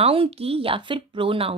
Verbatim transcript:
noun की या फिर प्रोनाउन